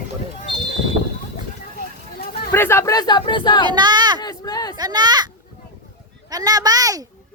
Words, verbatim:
Presa, presa, presa. Kena. Press, press. Kena. Kena, bye.